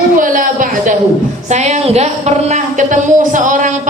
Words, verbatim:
wala ba'dahu. Saya nggak pernah ketemu seorang